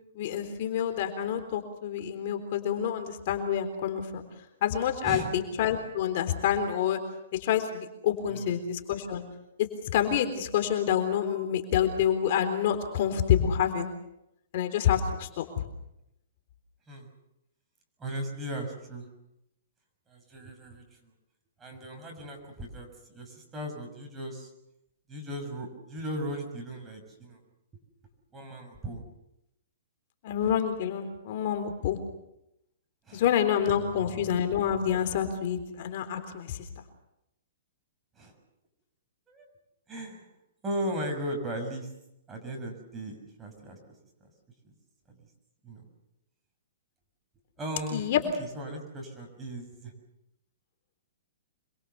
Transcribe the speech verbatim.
with a female that I cannot talk to with a male because they will not understand where I'm coming from. As much as they try to understand or they try to be open to the discussion, it can be a discussion that will not make that they will- are not comfortable having, and I just have to stop. Hmm. Honestly, that's true. That's very, very true. And um, how do you not cope with that? Your sisters, or do you just do you just ro- do you just run it alone like you know one man will pull? I run it alone. One mom will pull. It's when I know I'm now confused and I don't have the answer to it, and I ask my sister. Oh my god! But at least at the end of the day, you should still ask your sisters, which is at least you know. Um. Yep. Okay. So our next question is: